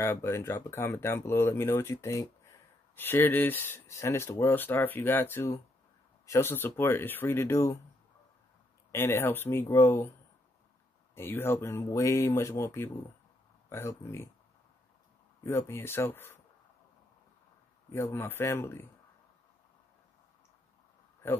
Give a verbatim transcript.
button, drop a comment down below, let me know what you think. Share this, send this to Worldstar if you got to. Show some support, it's free to do, and it helps me grow, and you helping way much more people by helping me. You helping yourself, you helping my family. Help